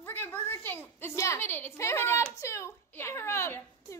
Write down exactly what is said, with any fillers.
Freaking Burger King is yeah. limited. It's Pick limited. Her up too. Hit yeah, her up.